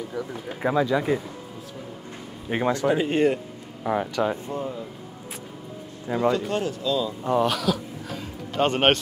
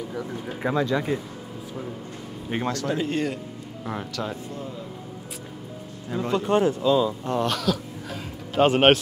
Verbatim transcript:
Got my jacket. You get my sweater? Yeah. Alright, tight. Fuck. Damn, right. Oh. Oh. That was a nice